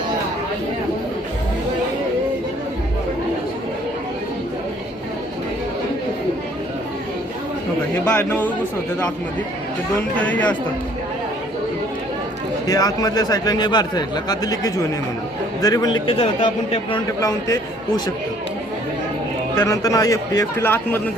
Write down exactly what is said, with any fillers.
हे बाहेरनं घुसवतात आतमध्ये, ते दोन हे असतात, हे आतमधल्या साईडला आणि हे बाहेरच्या साईडला, का तर लिकेज होऊ नये म्हणून. जरी पण लिकेज झालं तर आपण टेप लावून टेप लावून ते होऊ शकतं. त्यानंतर ना एफ टी एफ टीला आतमधनं